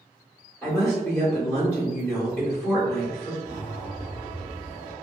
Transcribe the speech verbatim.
I must be up in London, you know, in a fortnight for...